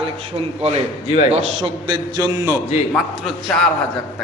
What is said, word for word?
Collection করে দর্শকদের জন্য মাত্র চার হাজার টাকা।